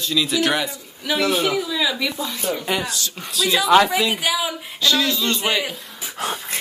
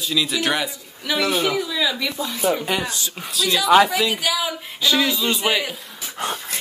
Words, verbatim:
She needs a dress. No, no, no, she no. needs to learn a beatbox. So, and she, she needs, I think she needs to lose weight.